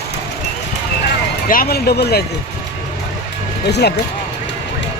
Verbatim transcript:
आम्हाला डबल जायचं पैसे लागतात.